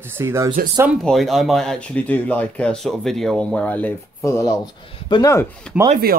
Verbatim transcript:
to see those. At some point I might actually do like a sort of video on where I live for the lols. But no, my V R